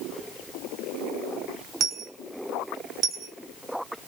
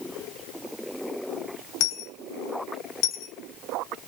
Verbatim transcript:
(no speech)